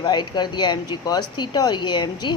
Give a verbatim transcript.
divide कर दिया M G cos theta और ये एम जी